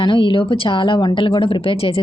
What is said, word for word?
నేను ఈలోపు చాలా వంటలు కూడా ప్రిపేర్ చేసే